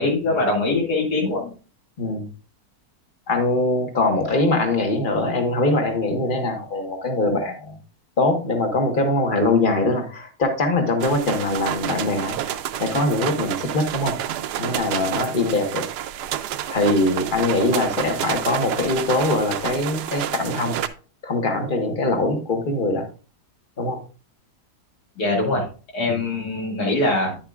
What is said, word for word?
ý đó mà đồng ý với cái ý kiến của anh. Ừ. Anh còn một ý mà anh nghĩ nữa, em không biết là em nghĩ như thế nào về một cái người bạn tốt để mà có một cái mối quan hệ lâu dài, đó là chắc chắn là trong cái quá trình mà làm bạn bè sẽ có những lúc mình xích mích, đúng không? Cái này là nó y chang vậy. Thì anh nghĩ là sẽ phải có một cái yếu tố gọi là cái cái cảm thông, thông cảm cho những cái lỗi của cái người đó, đúng không? Dạ đúng rồi, em nghĩ là